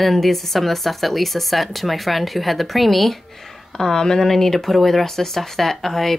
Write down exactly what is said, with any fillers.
And these are some of the stuff that Lisa sent to my friend who had the preemie. Um, and then I need to put away the rest of the stuff that I